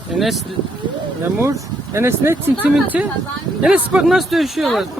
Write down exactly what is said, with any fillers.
Enes Lemur. Enes ne tinti minti? Enes bak nasıl dövüşüyorlar.